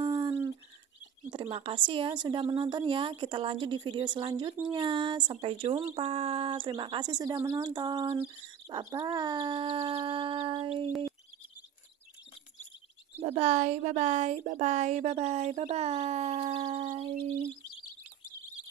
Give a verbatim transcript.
Terima kasih ya sudah menonton ya. Kita lanjut di video selanjutnya. Sampai jumpa. Terima kasih sudah menonton. Bye bye. Bye bye. Bye bye. Bye bye. Bye bye. Bye bye.